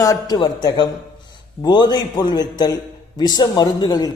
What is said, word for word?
வெளிநாட்டு வர்த்தகம், போதைப் பொருள் வித்தல், விஷ மருந்துகள்